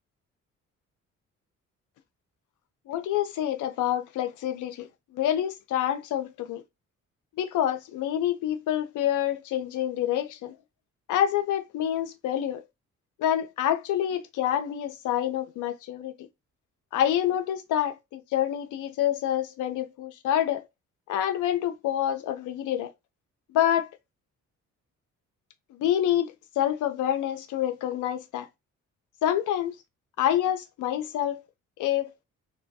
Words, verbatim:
What you said about flexibility really stands out to me because many people fear changing direction as if it means failure, when actually it can be a sign of maturity. I have noticed that the journey teaches us when to push harder and when to pause or redirect. But we need self awareness to recognize that. Sometimes I ask myself if